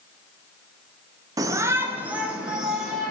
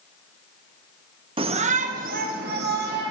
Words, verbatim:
(no speech)